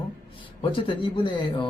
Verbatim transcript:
어쨌든 이분의 어,